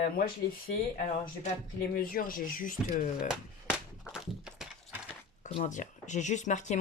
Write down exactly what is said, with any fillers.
Euh, moi je l'ai fait, alors j'ai pas pris les mesures, j'ai juste... Euh, comment dire, j'ai juste marqué